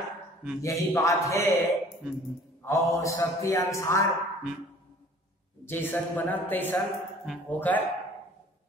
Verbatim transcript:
यही बात है। और शक्ति अनुसार जैसन बना तैसन होकर